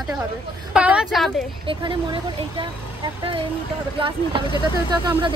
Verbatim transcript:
হবে, পাওয়া যাবে। এখানে মনে কর এইটা একটা নিতে হবে, গ্লাস নিতে হবে, যেটাতে ওটাকে আমরা